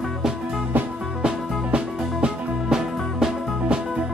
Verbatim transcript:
(no speech)